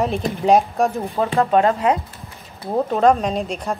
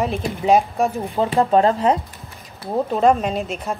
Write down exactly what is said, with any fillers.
लेकिन ब्लैक का जो ऊपर का परब है वो थोड़ा मैंने देखा